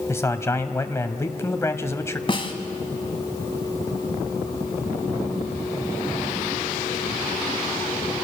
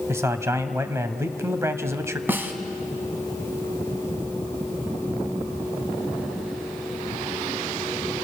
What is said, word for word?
They saw a giant white man leap from the branches of a tree.